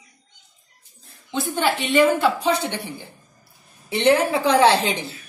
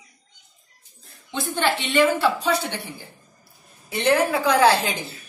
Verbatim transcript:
उसी तरह इलेवन का फर्स्ट देखेंगे। इलेवन में कह रहा है हेडिंग,